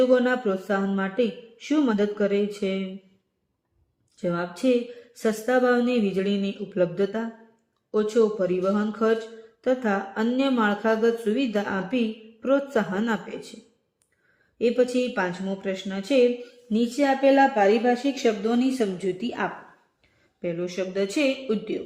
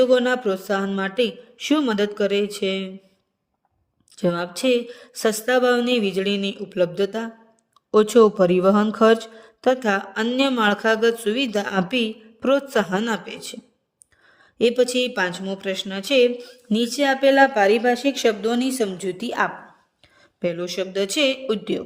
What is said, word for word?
ઉદ્યોગોના પ્રોત્સાહન માટે શું મદદ કરે છે? જવાબ છે સસ્તા ભાવની વીજળીની ઉપલબ્ધતા, ઓછો પરિવહન ખર્ચ તથા અન્ય માળખાગત સુવિધા આપી પ્રોત્સાહન આપે છે. એ પછી પાંચમો પ્રશ્ન છે, નીચે આપેલા પારિભાષિક શબ્દોની સમજૂતી આપો. પહેલો શબ્દ છે ઉદ્યોગ.